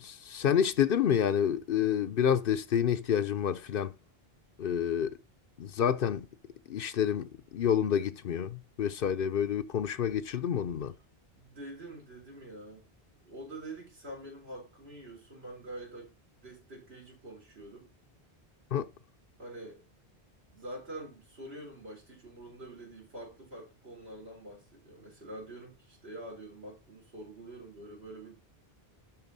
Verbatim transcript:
Sen hiç dedin mi yani e, biraz desteğine ihtiyacım var filan. E, Zaten işlerim yolunda gitmiyor vesaire. Böyle bir konuşma geçirdim mi onunla? Dedim dedim ya. O da dedi ki sen benim hakkımı yiyorsun. Ben gayet destekleyici konuşuyorum. Hı, Hani zaten soruyorum başta hiç umurumda bile değil. Farklı farklı konulardan bahsediyor. Mesela diyorum ki işte ya diyorum bak bunu sorguluyorum. Böyle böyle bir